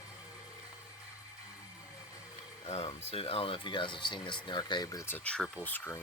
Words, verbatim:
Um, so I don't know if you guys have seen this in the arcade, but it's a triple screen